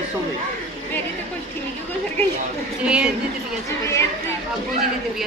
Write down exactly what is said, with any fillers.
मेरी तो कुछ ठीक है, गुजर गई। ये दी तबीयत, अबू जी की तबीयत